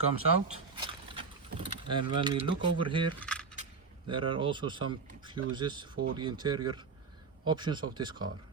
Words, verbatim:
comes out. And when we look over here, there are also some fuses for the interior options of this car.